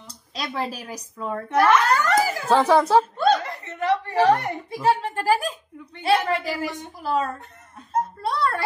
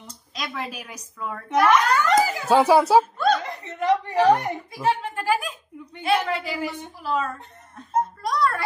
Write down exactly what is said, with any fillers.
Everyday rest floor. Saan, saan, saan? Grabe, ay. Pigan mo ka dani. Everyday rest floor. Floor.